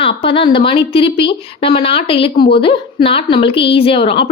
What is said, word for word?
அப்போ தான் அந்த மணி திருப்பி நம்ம நாட்டை இழுக்கும்போது நாட் நம்மளுக்கு ஈஸியாக வரும். அப்படி